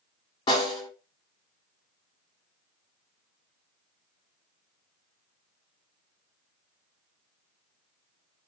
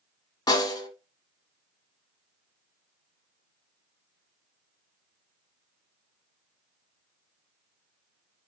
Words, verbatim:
(no speech)